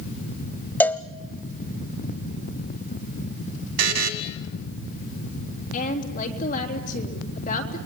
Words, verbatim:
And like the ladder too, about the